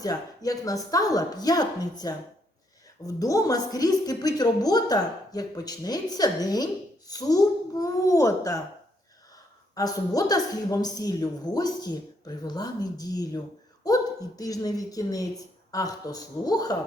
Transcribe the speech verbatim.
як настала п'ятниця. Вдома скрізь кипить робота, як почнеться день субота. А субота з хлібом-сіллю в гості привела неділю. От і тижневий кінець, а хто слухав,